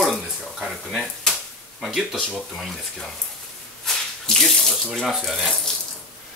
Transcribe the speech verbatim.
絞るんですよ、軽くね。まあギュッと絞ってもいいんですけども、ギュッと絞りますよね。